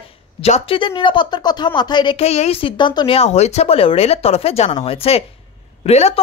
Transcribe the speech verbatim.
যাত্রীদের নিরাপত্তার কথা মাথায় রেখেই এই সিদ্ধান্ত নেওয়া হয়েছে বলে রেলের তরফে জানানো হয়েছে। রেলের